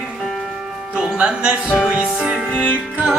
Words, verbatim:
또 만날 수 있을까?